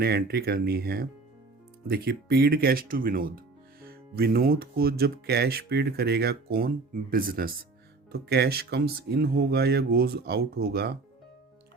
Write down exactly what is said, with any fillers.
Entry करनी है। देखिए paid cash to Vinod, Vinod को जब कैश पेड करेगा कौन, बिजनेस, तो कैश कम्स इन होगा या गोज आउट होगा,